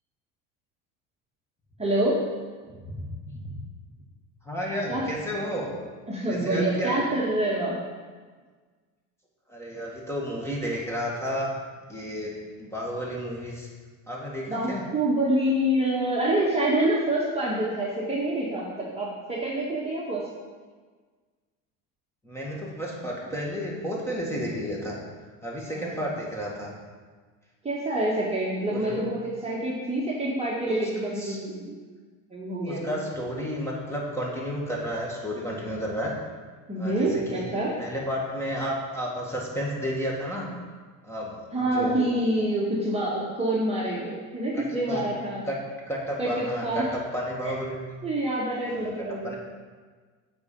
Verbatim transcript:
Hello. हाँ यार, क्या? कैसे हो? कैसे याद बढ़िया, किया? क्या कर रहे हो आप? अरे अभी तो मूवी देख रहा था। ये बाहुबली मूवीज आपने देखी क्या? बाहुबली। अ, अरे शायद मैंने फर्स्ट पार्ट देखा है, सेकंड नहीं देखा अब तक। आप सेकंड देख रहे थे या फर्स्ट? मैंने तो फर्स्ट पार्ट पहले बहुत पहले से ही देख लिया था। अभी सेकंड पार्ट देख रहा था। कैसा है सेकंड? मतलब मैं तो मतलब बहुत एक्साइटेड थी सेकंड पार्ट के लिए, लेकिन उसका अभी हो गया उसका ये। स्टोरी मतलब कंटिन्यू कर रहा है, स्टोरी कंटिन्यू कर रहा है। अ, हम्म। जैसे कि अच्छा। पहले पार्ट में आप, आप सस्पेंस दे दिया था ना। अब हाँ, जो कि कुछ मा, कौन मारे, है ना, किसने कटप्पा मारा था? कट कटप्पा हाँ, कटप्पा। कटप्पा ने बाहुबली। याद आ रहा है थोड़ा हाँ, थोड़ा कटप्पा सा। ने